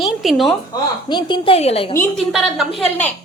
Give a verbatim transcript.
ನೀನ್ ತಿನ್ನು. ನೀನ್ ತಿಂತಾ ಇದೆಯಲ್ಲ ಈಗ. ನೀನ್ ತಿಂತಾರದ್ ನಮ್ ಹೇಳ್ನೆ.